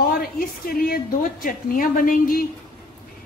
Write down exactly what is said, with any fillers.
और इसके लिए दो चटनियाँ बनेंगी।